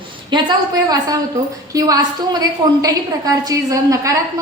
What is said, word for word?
याचा उपयोग असा होतो की वास्तूमध्ये कोणत्याही प्रकारची जर नकारात्मक